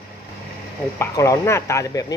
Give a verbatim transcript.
ปากของเราหน้าตาจะแบบนี้